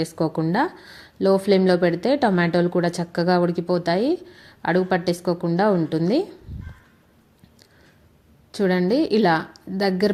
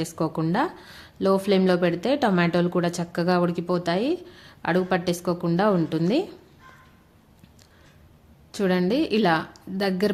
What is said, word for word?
చేసుకోకుండా లో ఫ్లేమ్లో పెడితే టొమాటోలు కూడా చక్కగా ఉడికిపోతాయి, అడుగు పట్టేసుకోకుండా ఉంటుంది. చూడండి ఇలా దగ్గర